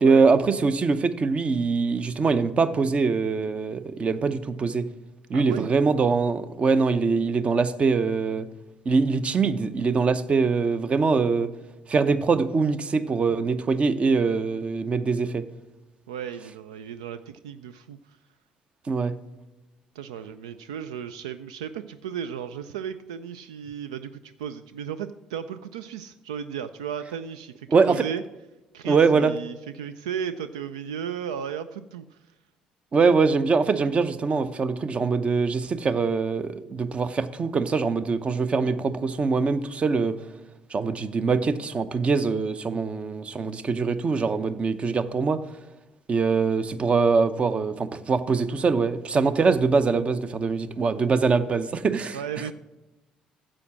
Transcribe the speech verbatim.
Et, euh, après, c'est aussi le fait que lui, il- justement, il aime pas poser. Euh, il aime pas du tout poser. Lui, Ah il est ouais? vraiment dans. Ouais, non, il est, il est dans l'aspect. Euh, il est, il est timide. Il est dans l'aspect euh, vraiment euh, faire des prods ou mixer pour euh, nettoyer et euh, mettre des effets. Ouais, il est dans, il est dans la technique de fou. Ouais. Putain, j'aurais jamais, tu vois, je, je savais, je savais pas que tu posais, genre, je savais que Tanich, il... bah du coup tu poses, tu... mais en fait, t'es un peu le couteau suisse, j'ai envie de dire, tu vois, Tanich, il fait que Ouais, en fait. poser, Ouais, Chris, il voilà. fait que mixer, et toi t'es au milieu, alors il y a un peu de tout. Ouais, ouais, j'aime bien. En fait, j'aime bien justement faire le truc, genre en mode. Euh, j'essaie de faire. Euh, de pouvoir faire tout comme ça, genre en mode. Euh, quand je veux faire mes propres sons moi-même tout seul. Euh, genre en mode, j'ai des maquettes qui sont un peu gaze euh, sur mon, sur mon disque dur et tout, genre en mode. Mais que je garde pour moi. Et euh, c'est pour euh, avoir. euh, Enfin, pour pouvoir poser tout seul, ouais. Puis ça m'intéresse de base à la base de faire de la musique. Ouais, de base à la base. Ouais, mais